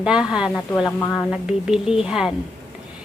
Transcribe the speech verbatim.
dahan at walang mga nagbibilihan.